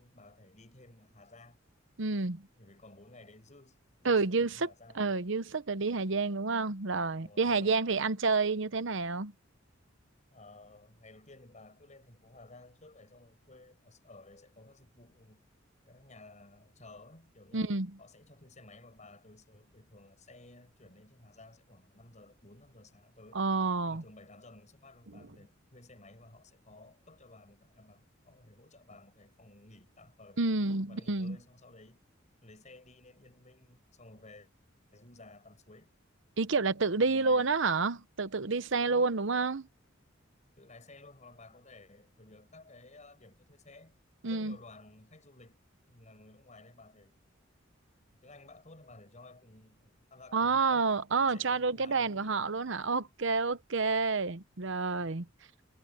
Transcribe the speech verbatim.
bà phải đi thêm Hà Giang Ừ. thì phải còn bốn ngày đấy dư dư Ừ, sức để dư đi sức. Hà Giang. Ừ, dư sức rồi đi Hà Giang đúng không? Rồi Ờ, đi Hà Giang thì anh chơi như thế nào? ờ, ngày đầu tiên thì bà cứ lên thành phố Hà Giang trước này, xong rồi thuê ở, ở đấy sẽ có các dịch vụ các nhà chờ ấy, kiểu như Ừ. là họ sẽ cho thuê xe máy mà bà tới sớm, bởi thường là xe chuyển lên trên Hà Giang sẽ khoảng năm giờ bốn năm giờ sáng đã tới, Ồ. nhưng mà thường bảy tám giờ mình xuất phát rồi, bà có thể thuê xe máy và họ sẽ có cấp cho bà được, à, bà, họ có thể hỗ trợ bà một cái phòng nghỉ tạm thời Ừ. và nghỉ Ừ. ngơi, xong sau đấy lấy xe đi lên Yên Minh, xong rồi về Du Già tắm suối. Ý kiểu là tự Thì đi luôn ngày á hả? Tự tự đi xe không, luôn đúng không? tự lái xe luôn, hoặc là bà có thể, bởi vì các cái ờ, điểm cho thuê xe rất Ừ. nhiều đoàn khách du lịch là người nước ngoài, nên bà thể tiếng Anh bạn tốt nên bà thể join cùng, tham gia Ồ. cùng họ ấy, Ồ, họ sẽ cho hướng luôn dẫn cái bà đi đoàn của họ luôn. luôn hả? Ok, ok. Rồi.